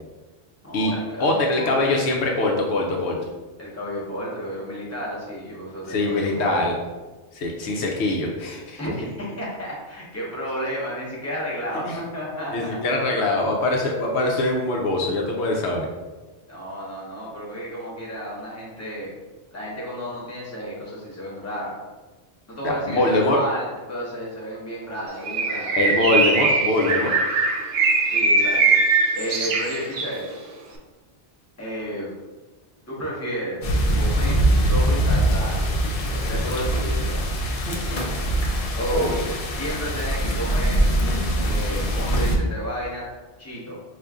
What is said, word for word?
Y, o tener el cabello siempre corto, corto, corto. El cabello corto, el cabello militar, así. Yo Sí, militar. Sí, sin sequillo. Qué problema, ni siquiera arreglado. Ni siquiera arreglado. Va a parecer, va a parecer un morboso, ya tú puedes saber. No, no, no, pero es que como quiera, una gente, la gente cuando no tiene sexo, cosas así se ven raras. No te voy a decir que se ven mal, pero se, se ven bien raras, bien raras. El Voldemort, Voldemort. Sí, exacto. Eh, pero yo escuché, eh, ¿tú prefieres comer todo y saltar el resto de tu vida? O siempre tener que comer, eh, como se dice, de vaina chico,